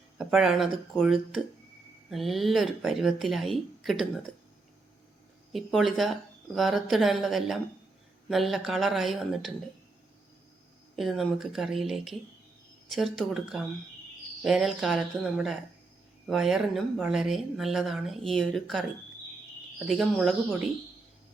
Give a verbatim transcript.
അപ്പോഴാണ് അത് കൊഴുത്ത് നല്ലൊരു പരുവത്തിലായി കിട്ടുന്നത്. ഇപ്പോൾ ഇതാ വറുത്തിടാനുള്ളതെല്ലാം നല്ല കളറായി വന്നിട്ടുണ്ട്. ഇത് നമുക്ക് കറിയിലേക്ക് ചേർത്ത് കൊടുക്കാം. വേനൽക്കാലത്ത് നമ്മുടെ വയറിനും വളരെ നല്ലതാണ് ഈ ഒരു കറി. അധികം മുളക് പൊടി